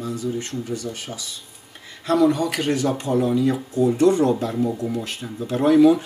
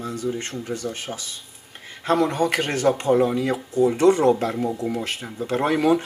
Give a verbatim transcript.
منظورشون رضا شاست، همونها که رضا پالانی قلدر را بر ما گماشتند و برایمان